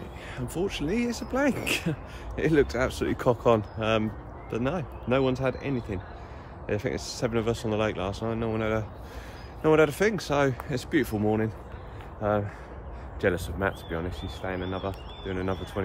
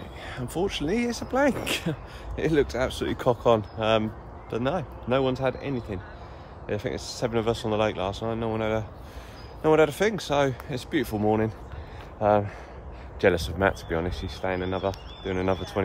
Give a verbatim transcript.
Unfortunately, it's a blank. It looks absolutely cock on, um, but no, no one's had anything. I think it's seven of us on the lake last night. No one had a, no one had a thing. So it's a beautiful morning. Um, jealous of Matt, to be honest. He's staying another, doing another twenty.